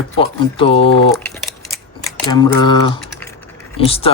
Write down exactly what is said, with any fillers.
Port untuk kamera Insta